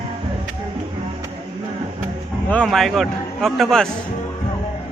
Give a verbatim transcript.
Oh my god, octopus.